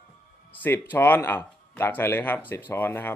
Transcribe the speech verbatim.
สิบช้อนอ่ะตักใส่เลยครับสิบช้อนนะครับ